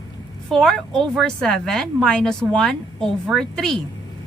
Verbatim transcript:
four over seven minus one over three.